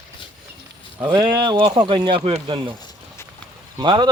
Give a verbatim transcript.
હવે ઓખો કરી નાખું એક જણનો મારો